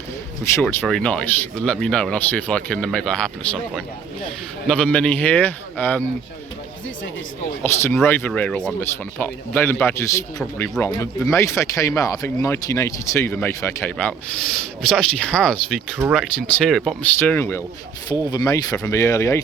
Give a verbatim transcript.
I'm sure it's very nice. Then let me know and I'll see if I can make that happen at some point. Another Mini here. Um, Austin Rover era one, this one. Leyland badge is probably wrong. The, the Mayfair came out, I think nineteen eighty-two the Mayfair came out. This actually has the correct interior, bottom steering wheel for the Mayfair from the early eighties.